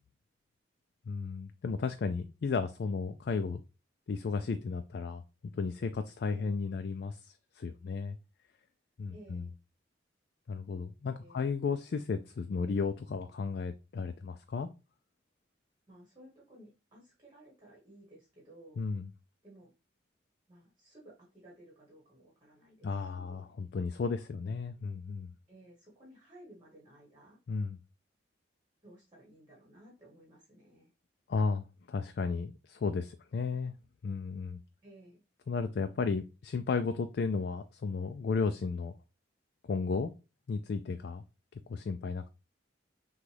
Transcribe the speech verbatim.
うん、でも確かに、いざその介護で忙しいってなったら、本当に生活大変になりますよね。うんうん。なるほど。なんか介護施設の利用とかは考えられてますか？まあ、そういうとこに預けられたらいいですけど、うん。でも、まあ、すぐ空きが出るかどうかもわからないですああ、し、本当にそうですよね。うんうん。ええ、そこに入るまでの間、うん。どうしたらいいんだろうなって思いますね。ああ、確かにそうですよね。うんうん。ええ、となるとやっぱり心配事っていうのは、そのご両親の今後についてが結構心配な